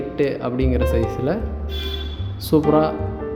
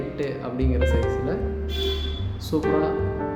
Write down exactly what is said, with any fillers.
எட்டு அப்படிங்கிற சைஸில் சூப்பராக